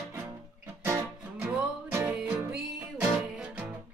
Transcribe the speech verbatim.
(no speech)